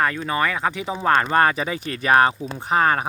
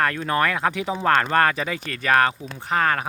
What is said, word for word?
อายุน้อยนะครับที่ต้มหวานว่าจะได้ฉีดยาคุมค่านะครับ